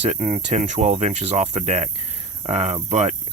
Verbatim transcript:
sitting ten, twelve inches off the deck. Uh, but